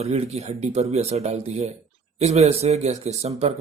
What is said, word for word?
रीढ़ की हड्डी पर भी असर डालती है। इस वजह से गैस के संपर्क